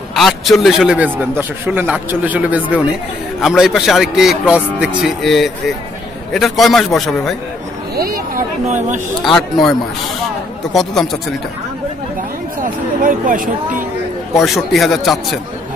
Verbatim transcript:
আটচল্লিশ হলে বেচবেন। দর্শক শুনলেন, আটচল্লিশ হলে বেচবে উনি। আমরা এই পাশে আরেকটি ক্রস দেখছি, এটার কয় মাস বয়স হবে ভাই? আট নয় মাস। তো কত দাম চাচ্ছেন এটা? পঁয়ষট্টি হাজার চাচ্ছেন।